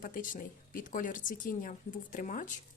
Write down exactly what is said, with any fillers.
Симпатичний під колір цвітіння був тримач.